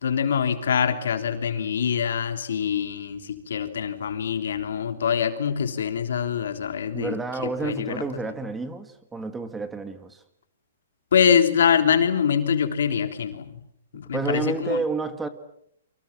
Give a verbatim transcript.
¿Dónde me voy a ubicar? ¿Qué va a hacer de mi vida? Si, si quiero tener familia, ¿no? Todavía como que estoy en esa duda, ¿sabes? De ¿Verdad? qué ¿Vos en el puede futuro llegar te a gustaría pasar. tener hijos o no te gustaría tener hijos? Pues la verdad en el momento yo creería que no. Me Pues parece obviamente como, uno actual.